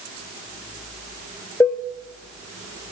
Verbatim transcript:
(no speech)